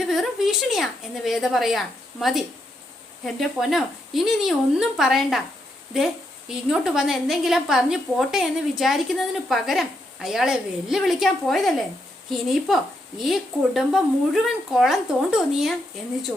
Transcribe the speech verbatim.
വെറും ഭീഷണിയാ എന്ന് വേദ പറയാ. മതി എന്റെ പൊന്നോ, ഇനി നീ ഒന്നും പറയണ്ട. ദേ ഇങ്ങോട്ട് വന്ന് എന്തെങ്കിലും പറഞ്ഞു പോട്ടെ എന്ന് വിചാരിക്കുന്നതിന് പകരം അയാളെ വെല്ലുവിളിക്കാൻ പോയതല്ലേ. ഇനിയിപ്പോ ഈ കുടുംബം മുഴുവൻ കുളം തോണ്ടോ നീ എന്ന് ചോദിച്ചു.